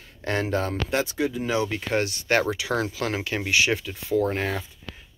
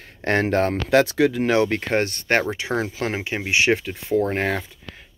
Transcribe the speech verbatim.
And um, that's good to know, because that return plenum can be shifted fore and aft